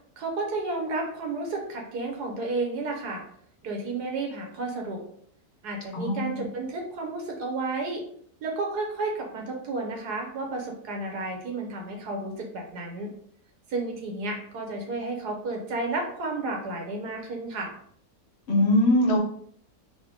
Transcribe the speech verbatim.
เขาก็จะยอมรับความรู้สึกขัดแย้งของตัวเองนี่แหละค่ะโดยที่ไม่รีบหาข้อสรุปอาจจะอ๋อมีการจดบันทึกความรู้สึกเอาไว้แล้วก็ค่อยๆกลับมาทบทวนนะคะว่าประสบการณ์อะไรที่มันทำให้เขารู้สึกแบบนั้นซึ่งวิธีเนี้ยก็จะช่วยให้เขาเปิดใจรับความหลากหลายได้มากขึ้นค่ะ อืมโอ